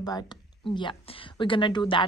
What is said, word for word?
but yeah, we're gonna do that